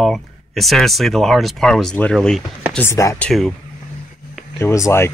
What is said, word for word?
It's seriously, the hardest part was literally just that tube. It was like